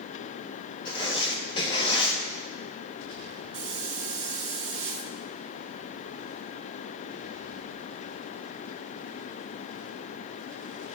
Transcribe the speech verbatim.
(no speech)